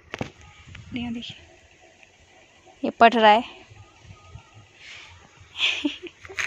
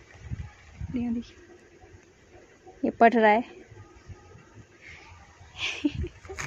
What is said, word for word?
देखिए ये पढ़ रहा है।